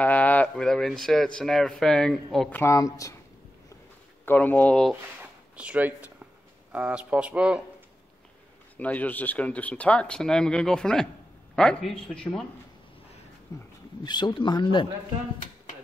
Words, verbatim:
uh, with our inserts and everything all clamped. Got them all straight as possible. Nigel's just going to do some tacks and then we're going to go from there. Right? Okay, switch him on. You're so demanding.